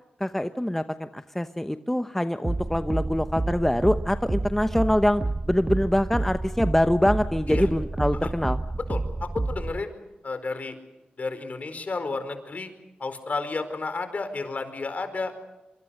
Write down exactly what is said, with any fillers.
Kakak itu mendapatkan aksesnya itu hanya untuk lagu-lagu lokal terbaru atau internasional yang bener-bener bahkan artisnya baru banget nih, jadi Iya, belum terlalu terkenal? betul. Aku tuh dengerin, eee, dari dari Indonesia, luar negeri, Australia pernah ada, Irlandia ada.